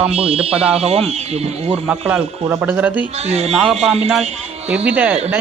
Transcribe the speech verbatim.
பாம்பு இருப்பதாகவும் ஊர் மக்களால் கூறப்படுகிறது. நாகப்பாம்பினால் எவ்வித